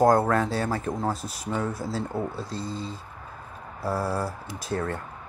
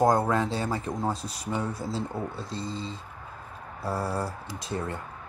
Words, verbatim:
file around here, make it all nice and smooth, and then alter the uh, interior.